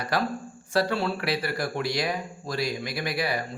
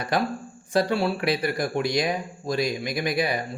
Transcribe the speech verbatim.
வணக்கம். சற்று முன் கிடைத்திருக்கக்கூடிய ஒரு மிக மிக